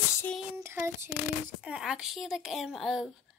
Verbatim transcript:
Shane touches, uh, actually like I'm of